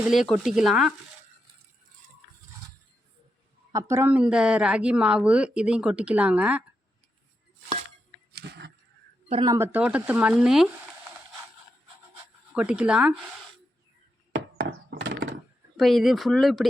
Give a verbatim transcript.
இதிலே கொட்டிக்கலாம். அப்புறம் இந்த ராகி மாவு இதையும் கொட்டிக்கலாங்க. அப்புறம் நம்ம தோட்டத்து மண் கொட்டிக்கலாம். இப்போ இது ஃபுல்லு இப்படி